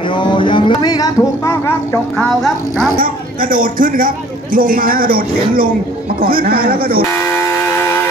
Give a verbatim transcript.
ยังเลยครับถูกต้องครับจบข่าวครับครับกระโดดขึ้นครับลงมากระโดดเข็นลงมาก่อนขึ้นไปแล้วกระโดด